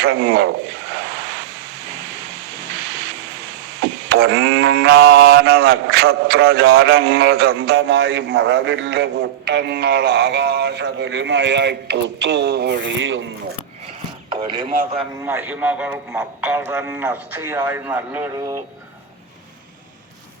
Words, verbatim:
പൊന്നാന നക്ഷത്രജാലങ്ങൾ ചന്തമായി മഴവില്ല് കൂട്ടങ്ങൾ ആകാശ പൊലിമയായി പുത്തു പൊഴിയുന്നു. പൊലിമ തൻ മഹിമകൾ മക്കൾ തൻ അസ്ഥിയായി നല്ലൊരു